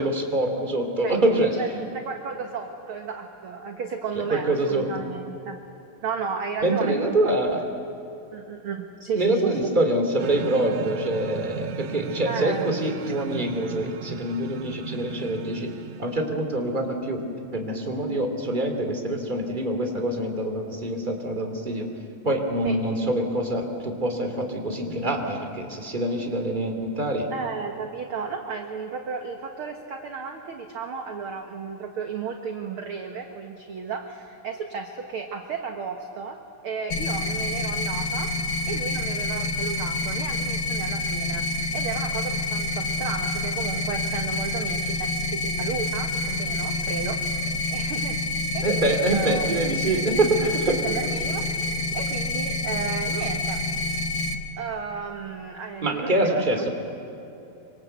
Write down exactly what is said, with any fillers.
lo sforzo sotto. Sì, cioè, c'è, c'è qualcosa sotto, esatto, anche secondo c'è me. Qualcosa sotto. No, no, hai ragione. Mentre nella tua, mm-hmm. sì, nella sì, tua sì, storia non saprei proprio, cioè, perché cioè, eh. se è così tuo amico, siete due amici, eccetera, eccetera, e dici a un certo punto non mi guarda più per nessun motivo, solitamente queste persone ti dicono questa cosa mi ha dato fastidio, quest'altro mi ha dato fastidio, poi non, sì. non so che cosa tu possa aver fatto di così grave, perché se siete amici dalle elementari... Eh, capito, no, è proprio il fattore scatenante, diciamo, allora, proprio in molto in breve, concisa, è successo che a Ferragosto eh, io me ne ero andata e lui non mi aveva salutato né all'inizio né alla fine, ed era una cosa abbastanza strana, perché comunque essendo molto amici ci si saluta, no? Credo. E eh beh, eh beh, direi di sì. E quindi eh, niente. Um, Ma che era successo?